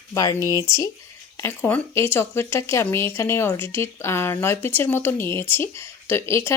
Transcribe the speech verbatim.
বার নিয়েছি। এখন এই চকলেটটাকে আমি এখানে অলরেডি নয় পিসের মতো নিয়েছি। তো এখানে